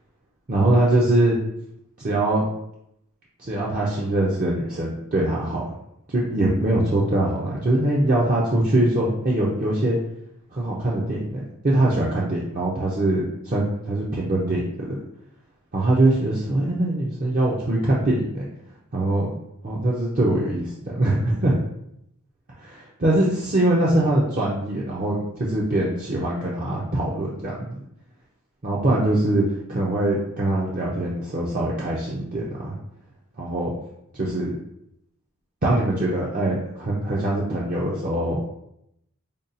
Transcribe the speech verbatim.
然后他就是只要只要他新认识的女生对他好，就也没有说对他好啦，就是哎邀他出去说，哎有有一些很好看的电影呢，因为他很喜欢看电影，然后他是算他是评论电影的人，然后他就会觉得说，哎那个女生邀我出去看电影呢，然后哦那是对我有意思这样，但是是因为那是他的专业，然后就是别人喜欢跟他讨论这样子。然后不然就是可能会跟他聊天的时候稍微开心一点啊，然后就是当你们觉得哎很很像是朋友的时候，